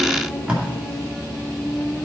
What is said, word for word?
(no speech)